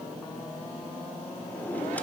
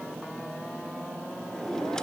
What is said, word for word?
(no speech)